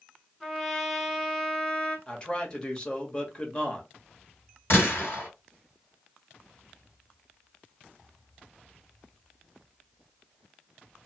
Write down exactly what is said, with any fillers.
I tried to do so, but could not.